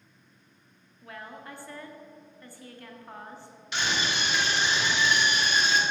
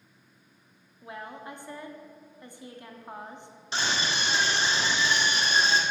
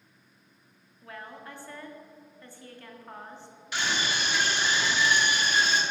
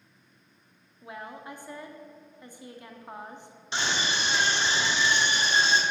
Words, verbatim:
"Well?" I said, as he again paused.